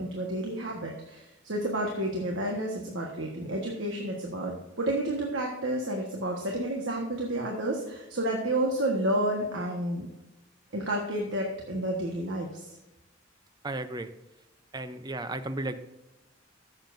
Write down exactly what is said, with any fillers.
into a daily habit. So it's about creating awareness, it's about creating education, it's about putting it into practice, and it's about setting an example to the others so that they also learn and inculcate that in their daily lives. I agree. And yeah, I completely like